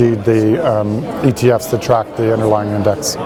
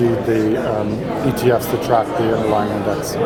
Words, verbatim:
the, the um, E T Fs that track the underlying index.